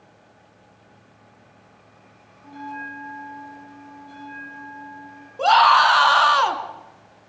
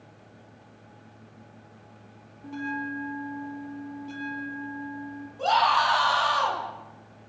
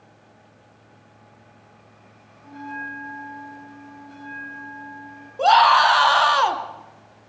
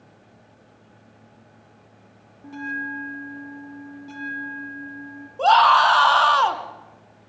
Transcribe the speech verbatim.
(no speech)